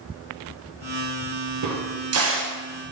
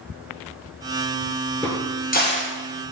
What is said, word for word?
(no speech)